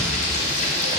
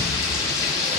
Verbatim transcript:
(no speech)